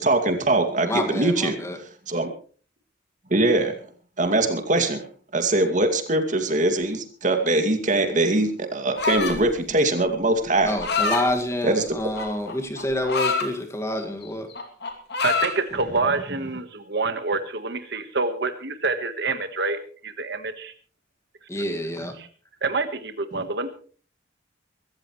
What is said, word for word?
talk and talk, I my get to bad, mute you. So, I'm, yeah, I'm asking the question. I said, what scripture says he's that he came that he uh, came in the reputation of the Most High? Oh, Colossians. The, um, what you say that was? Preacher? Colossians what? I think it's Colossians one or two. Let me see. So what you said, his image, right? He's the image. Yeah, yeah. It might be Hebrews one, but let me.